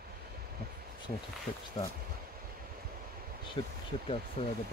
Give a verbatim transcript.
I've sort of fixed that. Should should go further.